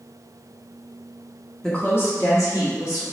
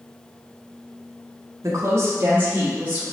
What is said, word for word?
The close, dense heat was